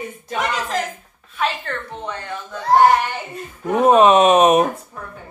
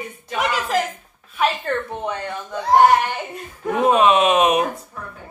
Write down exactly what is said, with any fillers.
is dumb. Look, it says hiker boy on the bag. Whoa. That's perfect.